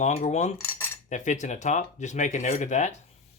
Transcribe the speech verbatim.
longer one that fits in the top. Just make a note of that.